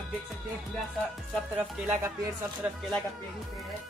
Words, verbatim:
देख सकते हैं पूरा सब तरफ केला का पेड़, सब तरफ केला का पेड़ ही पेड़ है।